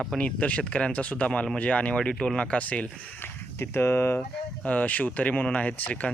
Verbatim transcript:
आपण इतर शेतकऱ्यांचा सुद्धा माल म्हणजे आणेवाडी टोल नाका असेल तिथं शिवतरे म्हणून आहेत श्रीकांत